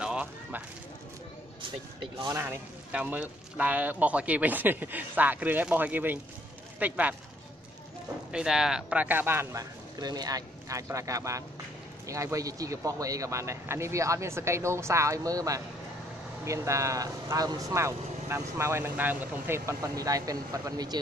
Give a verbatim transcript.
đó mà tịch tịch lo nè này nào mơ đa bỏ khỏi kia mình xả cái đường ấy bỏ khỏi kia mình tịch bạn đây là praka ban mà cái đường này ai ai praka ban nhưng ai vây chi cái bỏ vậy các bạn này anh đi việc ở bên sky đôn sao ai mơ mà biên ta đam màu đam màu hay năng đam của thông thép phần phần bị đaiเป็นphần phần bị